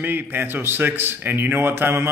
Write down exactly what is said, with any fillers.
Me, Pants oh six, and you know what time I'm on.